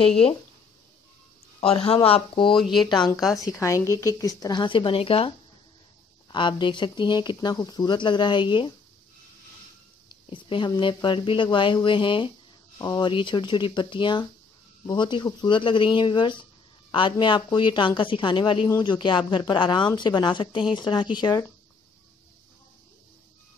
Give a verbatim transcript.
ये और हम आपको ये टांका सिखाएंगे कि किस तरह से बनेगा। आप देख सकती हैं कितना खूबसूरत लग रहा है ये। इस पे हमने पर्ल भी लगवाए हुए हैं और ये छोटी छोटी पत्तियाँ बहुत ही खूबसूरत लग रही हैं व्यूअर्स। आज मैं आपको ये टांका सिखाने वाली हूँ जो कि आप घर पर आराम से बना सकते हैं इस तरह की शर्ट।